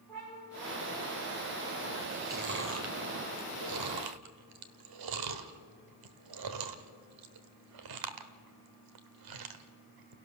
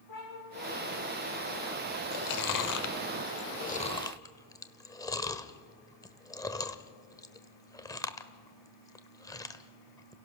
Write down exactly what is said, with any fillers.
(no speech)